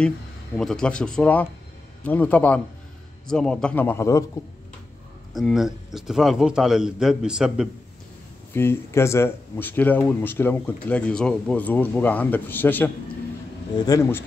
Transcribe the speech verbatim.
وما تتلفش بسرعه، لانه طبعا زي ما وضحنا مع حضراتكم ان ارتفاع الفولت على الليدات بيسبب في كذا مشكله. اول مشكله ممكن تلاقي ظهور بقع عندك في الشاشه. تاني مشكله